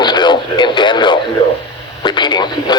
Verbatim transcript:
in Danville. Repeating, the